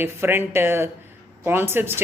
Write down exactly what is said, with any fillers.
different uh, concepts